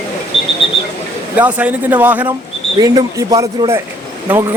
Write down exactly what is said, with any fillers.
ആ സൈന്യത്തിൻ്റെ വാഹനം വീണ്ടും ഈ പാലത്തിലൂടെ നമുക്ക്